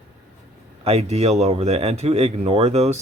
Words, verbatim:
ideal over there, and to ignore those